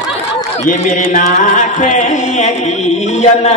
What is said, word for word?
ये मेरे नाक है